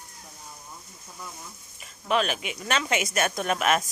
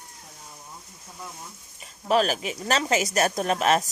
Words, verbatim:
Salaw, masabaw mo. Baw lagi. Nam kay isda ato labas.